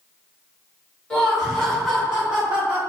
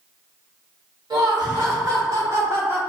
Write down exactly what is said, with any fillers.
(no speech)